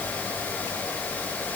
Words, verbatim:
(no speech)